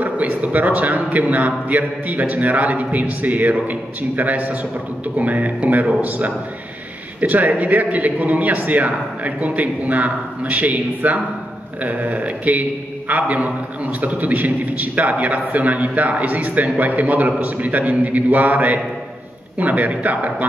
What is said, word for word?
Per questo però c'è anche una direttiva generale di pensiero che ci interessa soprattutto come, come Rossa, e cioè l'idea che l'economia sia al contempo una, una scienza eh, che abbia uno, uno statuto di scientificità, di razionalità, esiste in qualche modo la possibilità di individuare una verità per quanto